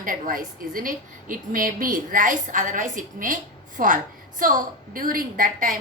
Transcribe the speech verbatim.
wise, isn't it? It may be rise, otherwise it may fall. So during that time